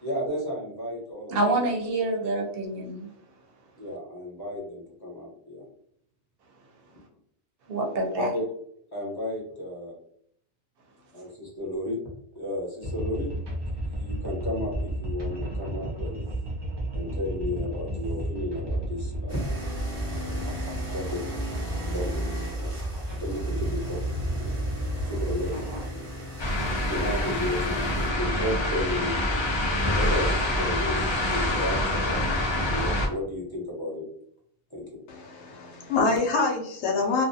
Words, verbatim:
Yeah, that's why I invite all. I want to hear their opinion. Yeah, I invite them to come up. Yeah. What the heck? I invite uh, uh, Sister Lori. Uh, Sister Lori, you can come up if you want to come up and, and tell me about your opinion about this. Uh, What do you think about it? Thank you. Hi, hi, Salamat.